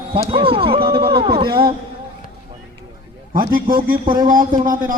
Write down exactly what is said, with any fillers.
ਸਾਡੀਆਂ ਸ਼ਖਸੀਅਤਾਂ ਦੇ ਵੱਲੋਂ ਭੇਜਿਆ। ਹਾਂਜੀ ਗੋਗੀ ਪਰੇਵਾਲ ਤੇ ਉਹਨਾਂ ਦੇ